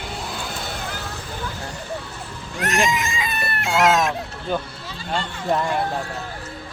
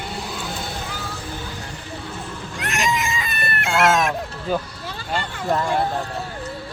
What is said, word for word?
હા જો હા